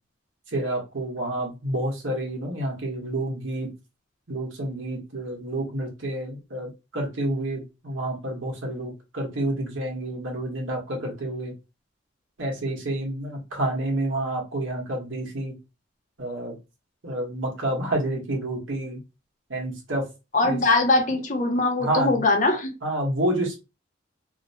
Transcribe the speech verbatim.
फिर आपको वहाँ बहुत सारे यू नो यहाँ के लोकगीत, लोक संगीत, लोक नृत्य अ, करते हुए वहाँ पर बहुत सारे लोग करते हुए दिख जाएंगे, मनोरंजन आपका करते हुए। ऐसे ही सेम खाने में वहाँ आपको यहाँ का देसी अ, अ, मक्का बाजरे की रोटी एंड स्टफ और इस। दाल बाटी चूरमा वो तो हाँ होगा ना। हाँ वो जो